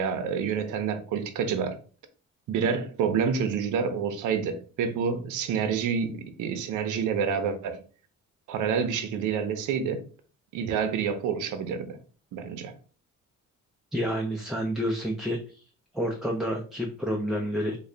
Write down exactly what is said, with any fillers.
veya yönetenler, politikacılar birer problem çözücüler olsaydı ve bu sinerji e, sinerjiyle beraber paralel bir şekilde ilerleseydi ideal bir yapı oluşabilirdi bence. Yani sen diyorsun ki ortadaki problemleri